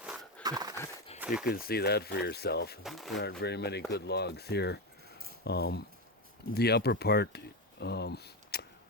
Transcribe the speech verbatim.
You can see that for yourself. There aren't very many good logs here. Um, the upper part, um,